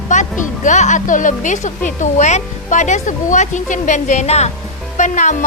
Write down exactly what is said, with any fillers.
terdapat tiga atau lebih substituen pada sebuah cincin benzena. Penama